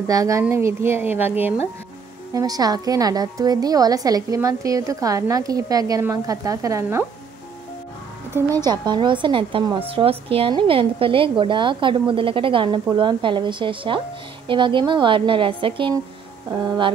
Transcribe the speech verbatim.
හදාගන්න විදිය ඒ වගේම මෙම ශාකයේ නඩත්තුවේදී ඔයාලා සැලකිලිමත් විය යුතු කාරණා කිහිපයක් ගැන මම කතා කරන්නම්. ඉතින් මේ ජපාන් රෝස නැත්නම් මොස් රෝස් කියන්නේ වෙළඳපොලේ ගොඩාක් අඩු මුදලකට ගන්න පුළුවන් පැළ විශේෂයක්. ඒ වගේම වර්ණ රසකින්